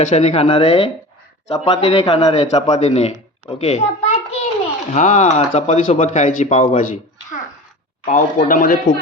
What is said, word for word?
कशाने खाणार आहे? चपातीने खाणार आहे, चपातीने. ओके, हा चपाती सोबत खायची पावभाजी. पाव पोटामध्ये फुग